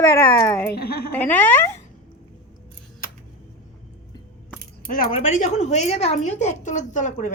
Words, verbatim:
বেড়ায়, তাই না? আমার বাড়ি যখন হয়ে যাবে আমিও তো একতলা দুতলা করে